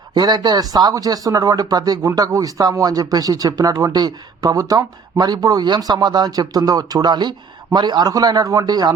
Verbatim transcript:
ఏదైతే సాగు చేస్తున్నటువంటి ప్రతి గుంటకు ఇస్తాము అని చెప్పేసి చెప్పినటువంటి ప్రభుత్వం మరి ఇప్పుడు ఏం సమాధానం చెప్తుందో చూడాలి. మరి అర్హులైనటువంటి